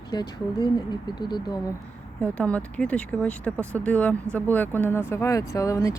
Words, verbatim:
п'ять хвилин і піду додому. Я там от квіточки, бачите, посадила. Забула, як вони називаються, але вони